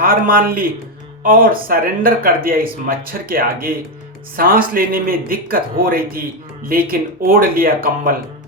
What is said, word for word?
हार मान ली और सरेंडर कर दिया इस मच्छर के आगे। सांस लेने में दिक्कत हो रही थी लेकिन ओढ़ लिया कंबल।